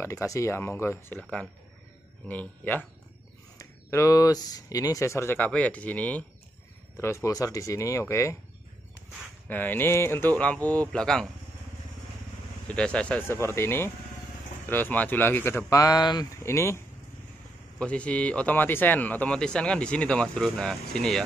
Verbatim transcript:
nggak dikasih ya monggo silahkan ini ya. Terus ini sensor C K P ya di sini, terus pulsar di sini. Oke. Nah ini untuk lampu belakang sudah saya set seperti ini. Terus maju lagi ke depan, ini posisi otomatis sen, otomatis sen kan di sini tuh Mas Bro. Nah sini ya.